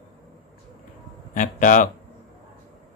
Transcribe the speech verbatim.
একটা